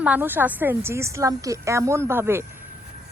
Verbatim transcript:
মানুষ আছেন যে ইসলামকে এমন ভাবে